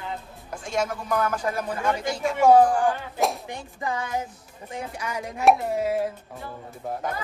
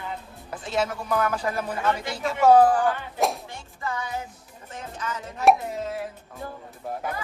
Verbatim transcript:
Tapos ayan, magmamasyal na muna kami. Thank you po! Thanks, guys! Tapos ayan si Allen. Hi, Len! Oo, diba? Tapos